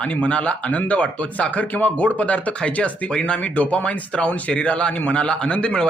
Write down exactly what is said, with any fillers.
आणि मनाला आनंद वाटतो. साखर किंवा गोड पदार्थ खायचे असतील, परिणामी डोपामाइन स्त्रावून शरीराला आणि मनाला आनंद मिळवा